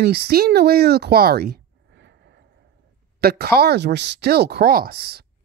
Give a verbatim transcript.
and he steamed away to the quarry. The cars were still cross.